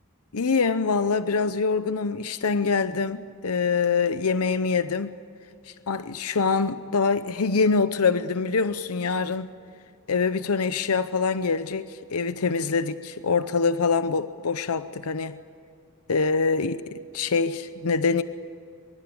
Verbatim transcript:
İyiyim valla biraz yorgunum işten geldim. Ee, yemeğimi yedim. Ş- a- Şu an daha he- yeni oturabildim biliyor musun? Yarın eve bir ton eşya falan gelecek. Evi temizledik, ortalığı falan bo- boşalttık hani. Ee, şey nedeni